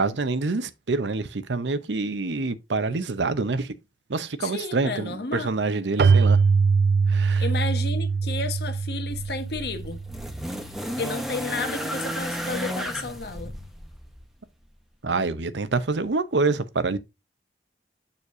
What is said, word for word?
caso não é nem desespero, né? Ele fica meio que paralisado, né? Fi- Nossa, fica muito Sim, estranho é o normal. personagem dele, sei lá. Imagine que a sua filha está em perigo e não tem nada que você possa fazer para salvá-la. Ah, eu ia tentar fazer alguma coisa, parali...